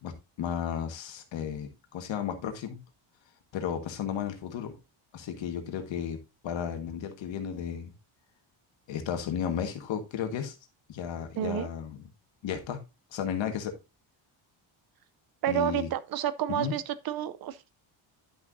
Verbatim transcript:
más, más, eh, ¿cómo se llama? Más próximo, pero pensando más en el futuro. Así que yo creo que para el mundial que viene de Estados Unidos, México, creo que es, ya, Sí. ya, ya está. O sea, no hay nada que hacer. Pero Y ahorita, o sea, ¿cómo has ujú. visto tú?